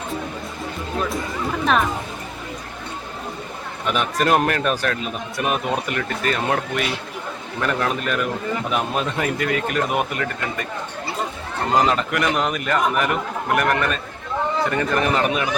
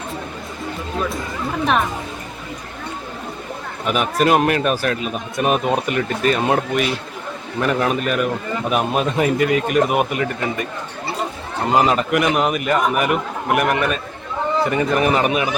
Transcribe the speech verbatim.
അത് അച്ഛനും അമ്മയുണ്ട് ആ സൈഡിലത്. അച്ഛനത് തോർത്തിലിട്ടിട്ട് അമ്മയുടെ പോയി അമ്മേനെ കാണുന്നില്ലാരോ. അത് അമ്മ അതിൻ്റെ വീക്കിലൊരു തോർത്തിലിട്ടിട്ടുണ്ട്. അമ്മ നടക്കുവാനൊന്നാകുന്നില്ല, എന്നാലും മെല്ലെ മെല്ലനെ ചെറുങ്ങനെ ചെറുങ്ങനെ നടന്ന് കിടന്ന്